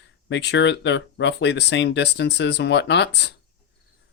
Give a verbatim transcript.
Make sure that they're roughly the same distances and whatnot.